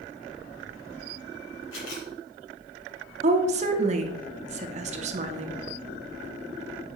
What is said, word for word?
Oh, certainly, said Esther, smiling.